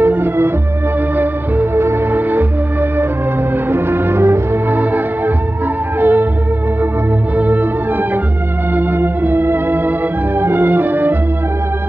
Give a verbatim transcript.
(no speech)